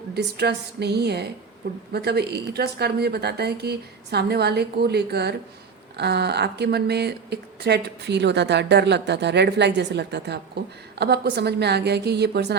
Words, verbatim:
Distrust नहीं है, मतलब ई ट्रस्ट कार्ड मुझे बताता है कि सामने वाले को लेकर आपके मन में एक थ्रेट फील होता था, डर लगता था, रेड फ्लैग जैसे लगता था आपको। अब आपको समझ में आ गया है कि ये पर्सन